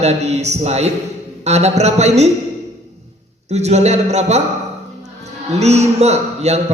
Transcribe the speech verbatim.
Ada di slide. Ada berapa ini? Tujuannya ada berapa? Lima. Yang